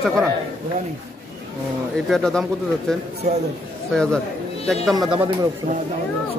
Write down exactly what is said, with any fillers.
করা এই পেয়ারটার দাম কত যাচ্ছেন? ছয় হাজার। একদম না দামাদামি অপশন?